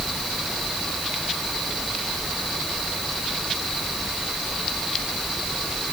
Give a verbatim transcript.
(no speech)